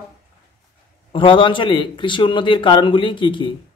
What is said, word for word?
হ্রদ অঞ্চলে কৃষি উন্নতির কারণগুলি কি কি?